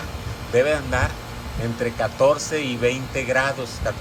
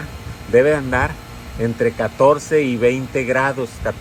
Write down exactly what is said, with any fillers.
debe andar entre catorce y veinte grados,